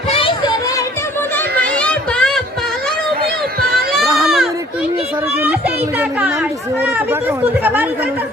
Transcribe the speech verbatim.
রাহানুর একটু নিয়ে স্যারের জন্য